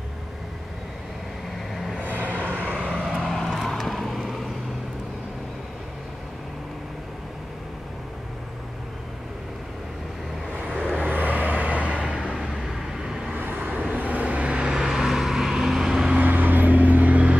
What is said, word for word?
(no speech)